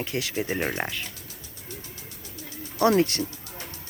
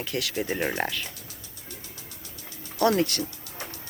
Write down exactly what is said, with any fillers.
keşfedilirler. Onun için